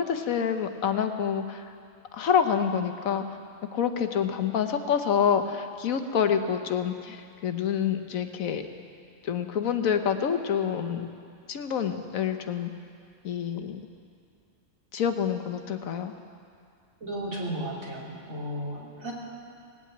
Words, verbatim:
쌤 안 하고 하러 가는 거니까 그렇게 좀 반반 섞어서 기웃거리고 좀 그 눈 이렇게 좀 그분들과도 좀 친분을 좀 이 지어보는 건 어떨까요? 너무 좋은 것 같아요. 어 사